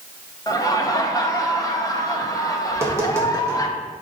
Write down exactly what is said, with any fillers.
(no speech)